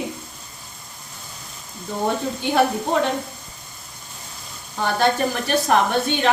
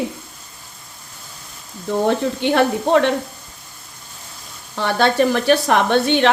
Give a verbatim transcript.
दो चुटकी हल्दी पाउडर, आधा चम्मच साबुत जीरा,